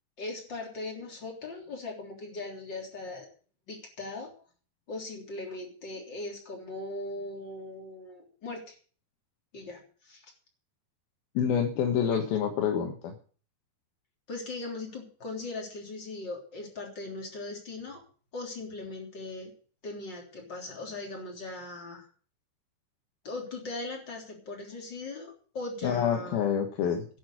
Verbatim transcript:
es parte de nosotros, o sea, como que ya eso ya está dictado, o simplemente es como muerte y ya. No entendí la última pregunta. Pues que digamos, si tú consideras que el suicidio es parte de nuestro destino o simplemente tenía que pasar, o sea, digamos, ya, o tú te adelantaste por el suicidio o Ah, ok, ya, ok.